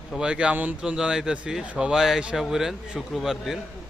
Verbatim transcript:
সবাইকে আমন্ত্রণ জানাইতেছি, সবাই আইসা পড়েন শুক্রবার দিন।